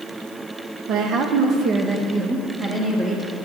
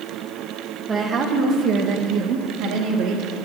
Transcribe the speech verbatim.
But I have no fear that you, at any rate,